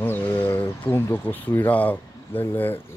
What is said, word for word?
Eh, appunto costruirà delle